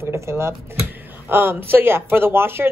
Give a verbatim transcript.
We're gonna fill up. Um, so yeah, for the washer,